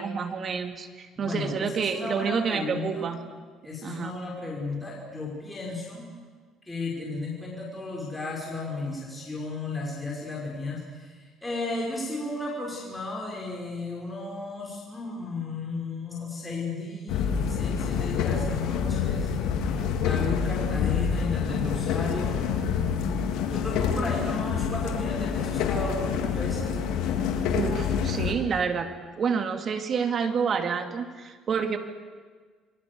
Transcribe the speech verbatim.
más o menos. No sé, eso es Bueno, lo esa es que, una lo buena único que me pregunta, preocupa. esa es una Ajá. buena pregunta. Yo pienso que teniendo en cuenta todos los gastos, la movilización, las idas y las venidas, eh, yo estimo un aproximado de unos mm, seis días, seis, siete días, siete noches, David Cartagena y Nata del Rosario. Yo creo que por ahí unos cuatro millones de pesos cada uno, ¿cómo ves? Uf, sí, la verdad. Bueno, no sé si es algo barato, porque